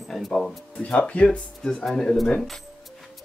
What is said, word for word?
einbauen. Ich habe hier jetzt das eine Element